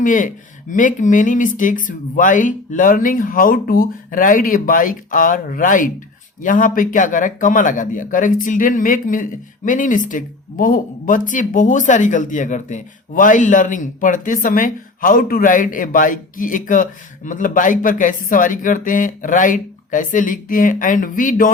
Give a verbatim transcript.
may make many mistakes while learning how to ride a bike or ride. यहाँ पे क्या करा, कमा लगा दिया। Correct, children make many mistake, बहु बच्चे बहुत सारी गलतियां करते हैं। वाइल लर्निंग, पढ़ते समय, how to ride A bike, की एक मतलब बाइक पर कैसे सवारी करते हैं, राइड कैसे लिखते हैं, एंड वी डोंट